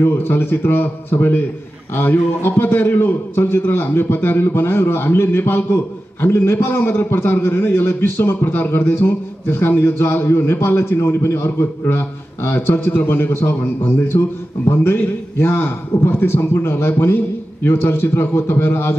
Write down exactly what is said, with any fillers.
यो चलचित्र सबैले यो अपत्यारिलो चलचित्रलाई हामीले पत्यारिलो बनायौँ र हामीले नेपालको हामीले नेपालमा मात्र प्रचार गरेन, यसलाई विश्वमा प्रचार गर्दैछौँ। त्यसकारण यो जा यो नेपाललाई चिनाउने पनि अर्को एउटा चलचित्र बनेको छ भन्दैछु भन्दै यहाँ उपस्थित सम्पूर्णहरूलाई पनि यो चलचित्रको तपाईहरु आज